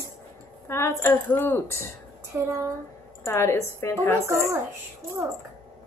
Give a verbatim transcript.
That's a hoot. Ta-da. That is fantastic. Oh my gosh, look.